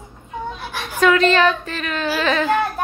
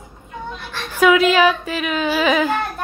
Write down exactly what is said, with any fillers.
反り合ってる。